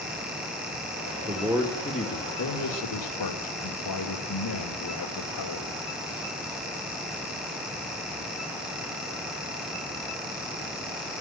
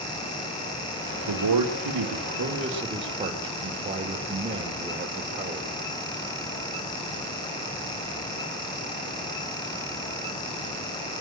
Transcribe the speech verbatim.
The Lord pitied the crowiness of his heart and quieted men who had no power.